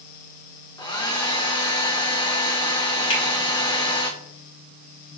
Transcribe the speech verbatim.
(no speech)